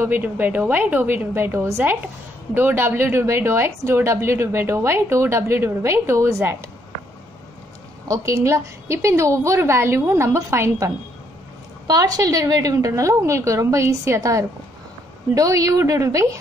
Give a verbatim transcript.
dou v divided by dou y, dou v divided by dou z, dou w divided by dou x, dou w divided by dou y, dou w divided by dou z. ஓகேங்களா? இப்போ இந்த ஒவ்வொரு வேல்யூவும் நம்ம find பண்ணணும். Partial டெரிவேட்டிவ்ன்றனால உங்களுக்கு ரொம்ப ஈஸியாக தான் இருக்கும். dou u divided by